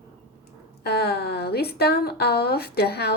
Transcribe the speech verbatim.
uh, wisdom of the house